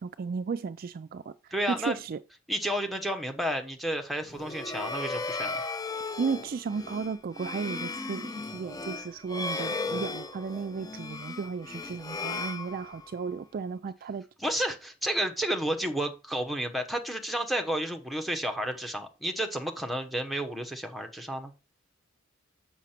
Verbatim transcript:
OK， 你会选智商高的。对啊，那确实，一教就能教明白，你这还服从性强，那为什么不选呢？因为智商高的狗狗还有一个缺点，就是说你的养它的那位主人最好也是智商高的，因为你俩好交流，不然的话它的不是这个这个逻辑我搞不明白，他就是智商再高，也就是五六岁小孩的智商，你这怎么可能人没有五六岁小孩的智商呢？